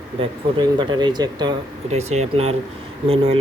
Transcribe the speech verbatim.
back folding butter এই যে একটা, এটা হচ্ছে আপনার ম্যানুয়াল